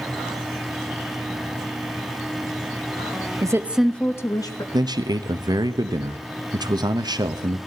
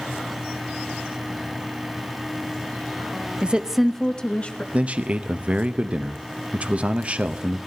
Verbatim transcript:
Is it sinful to wish for... Then she ate a very good dinner, which was on a shelf in the